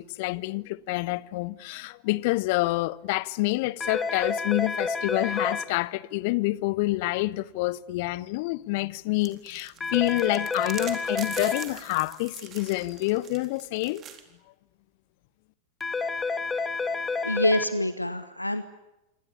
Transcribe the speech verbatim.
It's like being prepared at home because uh, that smell itself tells me the festival has started even before we light the first diya. And you know, it makes me feel like I am entering a happy season. Do you feel the same? Yes, Mira. I'm